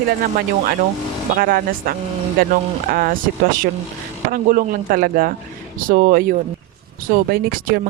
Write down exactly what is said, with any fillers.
Sila naman yung ano, makaranas ng ganong uh, sitwasyon. Parang gulong lang talaga. So, ayun. So, by next year,